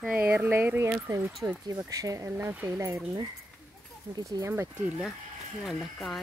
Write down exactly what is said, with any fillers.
ഞാൻ air layer ചെയ്യാൻ ശ്രമിച്ചു നോക്കി, പക്ഷേ എല്ലാം ഫെയിലായിരുന്നു, എനിക്ക് ചെയ്യാൻ പറ്റിയില്ല. വേണ്ട കാ